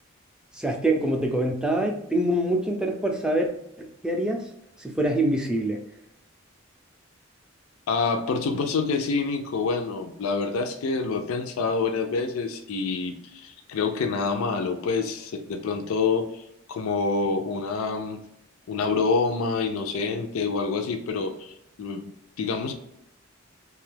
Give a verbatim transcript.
Sebastián, como te comentaba, tengo mucho interés por saber qué harías si fueras invisible. Ah, por supuesto que sí, Nico. Bueno, la verdad es que lo he pensado varias veces y creo que nada malo, pues de pronto como una, una broma inocente o algo así, pero mm, digamos